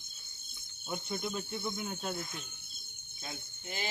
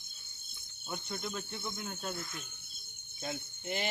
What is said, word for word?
और छोटे बच्चे को भी नचा देते। चल